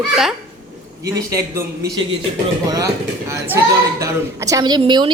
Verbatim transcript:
জিনিসটা একদম মিশে গিয়েছে পুরো ভরা আর সেটা অনেক দারুণ। আচ্ছা আমি যে মেয়োনিজ